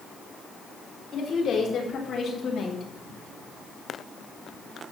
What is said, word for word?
In a few days, their preparations were made.